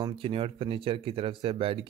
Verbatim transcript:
home Chiniot furniture की तरफ से बेड